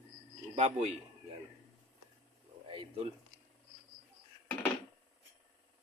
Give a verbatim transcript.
baboy. Yan, mga idol.